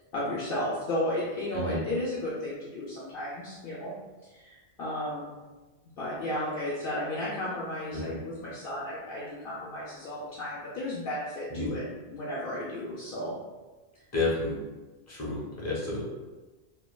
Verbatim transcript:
of yourself, though it you know, it Mhm. it is a good thing to do sometimes, you know? Um, but yeah, like I had said, I mean, I compromise, I with my son, I I do compromises all the time, but there's benefit to it whenever I do, so Definitely. True. That's a